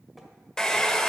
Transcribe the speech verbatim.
(no speech)